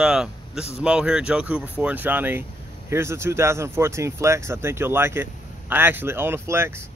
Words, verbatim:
Uh, this is Mo here at Joe Cooper Ford in Shawnee. Here's the two thousand fourteen Flex. I think you'll like it. I actually own a Flex.